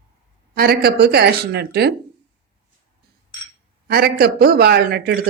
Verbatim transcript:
അര cup cashew nut, അര cup walnut എടുത്ത്